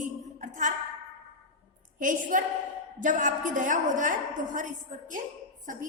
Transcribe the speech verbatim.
अर्थात हे ईश्वर, जब आपकी दया हो जाए तो हर ईश्वर के सभी